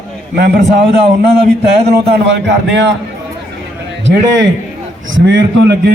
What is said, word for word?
member ਸਾਹਿਬ ਦਾ ਉਹਨਾਂ ਦਾ ਵੀ ਤਹਿ ਦਿਲੋਂ ਧੰਨਵਾਦ ਕਰਦੇ ਆ ਜਿਹੜੇ ਸਵੇਰ ਤੋਂ ਲੱਗੇ